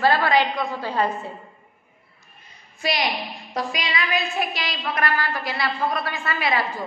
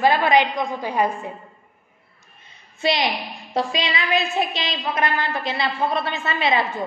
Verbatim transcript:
બરાબર રાઈટ કરશો તો હાલશે. ફેન તો ફેન આવેલ છે ક્યાંય ફકરામાં તો કે ના ફકરો તમે સામે રાખજો.